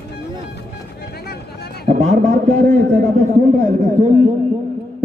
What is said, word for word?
बार बार कह रहे हैं, शायद आप सुन रहे हैं लेकिन सुन